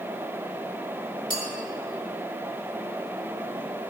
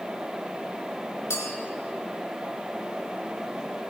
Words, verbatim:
(no speech)